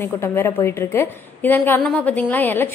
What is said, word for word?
கூட்டம் வேற போயிட்டு இருக்கு. இதன் காரணமா பாத்தீங்கன்னா எலெக்ஷன்